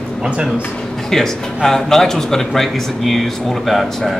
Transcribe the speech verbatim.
One sentence. Yes, uh, Nigel's got a great Is It News all about uh,